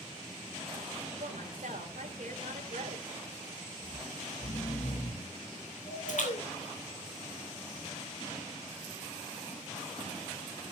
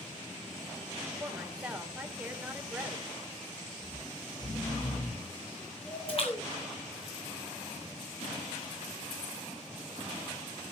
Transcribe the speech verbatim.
For myself, I care not a groat.